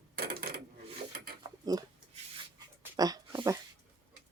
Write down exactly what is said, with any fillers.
ไปเข้าไป